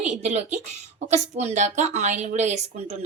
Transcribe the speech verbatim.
ఇందులోకి ఒక స్పూన్ దాకా ఆయిల్ కూడా వేసుకుంటున్నాను.